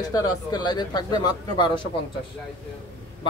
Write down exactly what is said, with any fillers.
আজকের লাইভে থাকবে মাত্র বারোশো পঞ্চাশ।